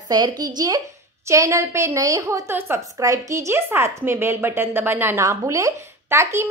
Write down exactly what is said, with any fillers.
Share कीजिए। Channel पे नए हो तो सब्सक्राइब कीजिए, साथ में बेल बटन दबाना ना भूलें ताकि